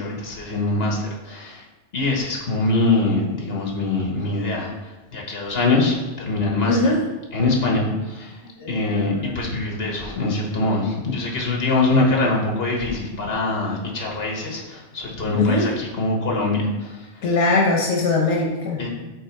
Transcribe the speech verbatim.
ahorita estoy haciendo un máster. Y esa es como mi, digamos, mi, mi idea. De aquí a dos años, terminar el máster en España eh, y pues vivir de eso, en cierto modo. Yo sé que eso es, digamos, una carrera un poco difícil para echar raíces, sobre todo en un país aquí como Colombia. Claro, sí, Sudamérica. Eh,